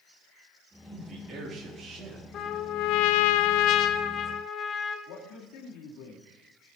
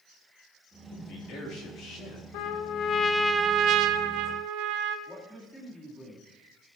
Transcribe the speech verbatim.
The airship shed. What good thing do you bring?